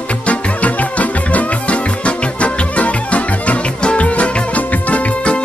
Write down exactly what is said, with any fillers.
(no speech)